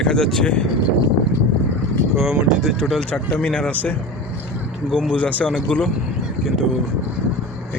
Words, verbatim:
দেখা যাচ্ছে খোয়া মসজিদে টোটাল চারটা মিনার আছে, গম্বুজ আছে অনেকগুলো, কিন্তু